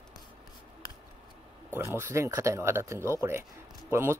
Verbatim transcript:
これもうすでに硬いのが当たってんぞ、これ。これも